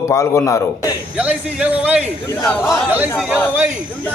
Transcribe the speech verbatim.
పాల్గొన్నారు.